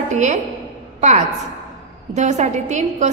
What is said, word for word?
साठी पाच, ध साठी तीन, क